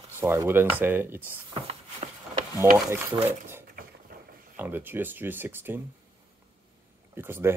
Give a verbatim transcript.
So I wouldn't say it's more accurate on the G S G sixteen because they